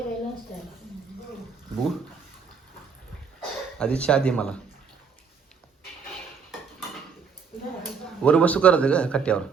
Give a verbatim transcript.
बघू आधी चहा दे मला. वर बसू करत ग कट्ट्यावर.